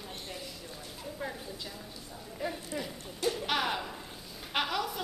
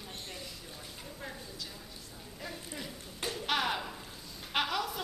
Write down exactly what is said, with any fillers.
um, I also